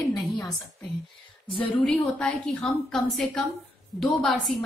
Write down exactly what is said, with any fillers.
नहीं आ सकते हैं। जरूरी होता है कि हम कम से कम दो बार सीमा